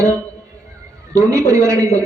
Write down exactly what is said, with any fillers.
दोन्ही परिवारांनी